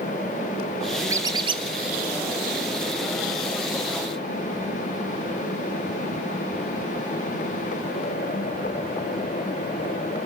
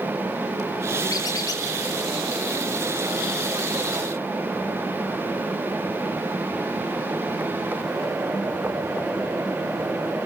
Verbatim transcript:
(no speech)